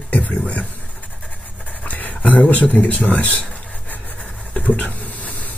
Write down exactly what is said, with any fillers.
everywhere. And I also think it's nice to put